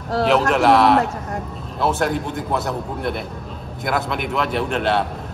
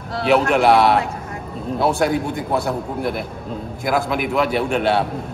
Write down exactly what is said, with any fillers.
uh, ya udahlah, nggak usah ributin kuasa hukumnya deh. Si Rasman itu aja udahlah.